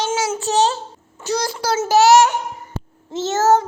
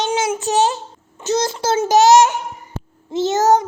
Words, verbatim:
నుంచి చూస్తుంటే వ్యూ